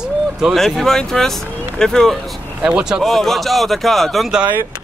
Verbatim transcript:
Go if you want interest, if you... Hey, watch out. Oh, watch out, the car, don't die.